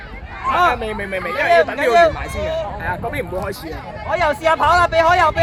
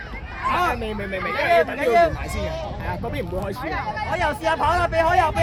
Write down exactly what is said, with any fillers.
啊，未未未未，因為要等呢個完埋先嘅，係啊，嗰邊唔會開始。我又試下跑啦，俾海油。